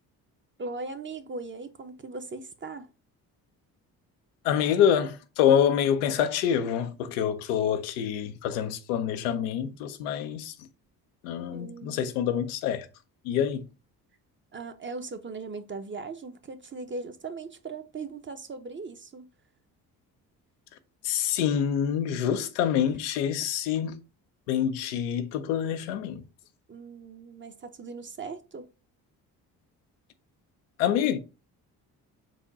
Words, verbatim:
Oi, amigo, e aí, como que você está? Amiga, tô meio pensativo, porque eu tô aqui fazendo os planejamentos, mas não, não sei Hum, se vão dar muito certo. E aí? ah, é o seu planejamento da viagem? Porque eu te liguei justamente para perguntar sobre isso. Sim, justamente esse bendito planejamento. Hum, mas tá tudo indo certo? Amigo,